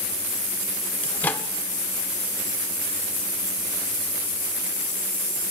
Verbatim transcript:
(no speech)